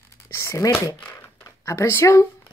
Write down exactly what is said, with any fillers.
se mete a presión